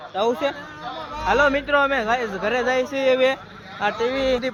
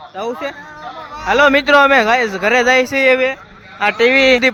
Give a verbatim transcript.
આવું છે. હાલો મિત્રો, અમે ઘરે જાય છે હવે. આ ટીવી